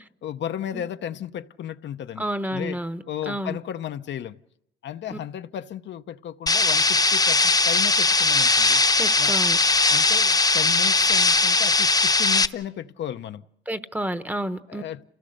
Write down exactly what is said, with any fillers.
ఓహ్! బుర్ర మీద ఏదో టెన్షన్ పెట్టుకున్నట్టు ఉంటదండి. రే అవునవునవును. ఓహ్! పని అవును. కూడా మనం చేయలేం. అంటే హ్మ్. హండ్రెడ్ పర్సెంట్ పెట్టుకోకుండా వన్ ఫిఫ్టీ పర్సెంట్ పైనే పెట్టుకున్నామనుకోండి. వ పెట్టుకోవాలి. అంటే టెన్ మినిట్స్ అనుకుంటే అట్లీస్ట్ ఫిఫ్టీన్ మినిట్స్ అయినా పెట్టుకోవాలి మనం. పెట్టుకోవాలి. అవును. హ్మ్. ఆహ్